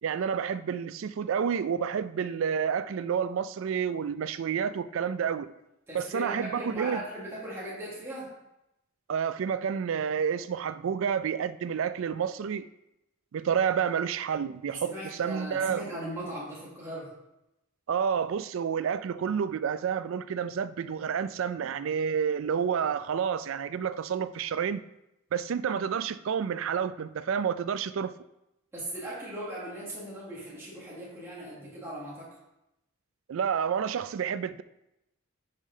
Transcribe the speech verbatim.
يعني انا بحب السي فود قوي، وبحب الاكل اللي هو المصري والمشويات والكلام ده قوي. بس انا تفتكر احب الاماكن اكل بقى ايه؟ تحب تاكل الحاجات ديت فيها؟ آه، في مكان آه، اسمه حجوجة بيقدم الاكل المصري بطريقه بقى ملوش حل، بيحط سمعت سمنه. سمعت عن المطعم ده في القاهره. اه بص، والاكل كله بيبقى زي ما بنقول كده مزبد وغرقان سمنه، يعني اللي هو خلاص يعني هيجيب لك تصلب في الشرايين. بس انت ما تقدرش تقاوم من حلاوته، انت فاهم، وما تقدرش ترفض. بس الاكل اللي هو بيبقى مليان سمنه ده ما بيخليش الواحد ياكل يعني قد كده على ما اعتقد. لا، وانا شخص بيحب